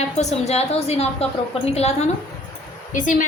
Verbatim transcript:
आपको समझाया था उस दिन, आपका प्रॉपर निकला था ना। इसी में